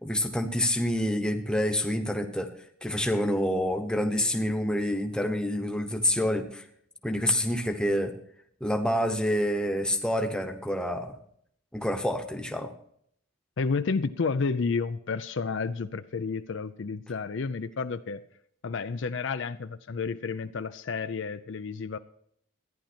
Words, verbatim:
Ho visto tantissimi gameplay su internet che facevano grandissimi numeri in termini di visualizzazioni, quindi questo significa che la base storica era ancora, ancora forte, diciamo. Ai quei tempi tu avevi un personaggio preferito da utilizzare. Io mi ricordo che, vabbè, in generale, anche facendo riferimento alla serie televisiva